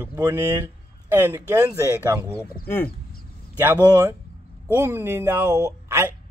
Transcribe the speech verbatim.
ukubonile and kenzeka ngoku. Ndiyabona kumninawo